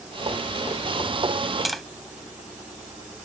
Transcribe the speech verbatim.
(no speech)